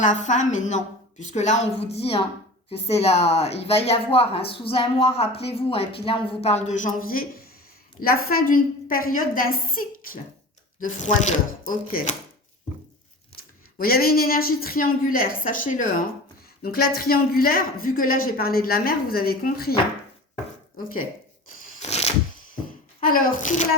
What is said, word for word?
la fin, mais non. Puisque là, on vous dit hein, que c'est là, il va y avoir, hein, sous un mois, rappelez-vous, hein, puis là, on vous parle de janvier, la fin d'une période, d'un cycle de froideur. Ok. Bon, il y avait une énergie triangulaire, sachez-le. Hein. Donc la triangulaire, vu que là, j'ai parlé de la mer, vous avez compris. Hein. Ok. Alors, pour la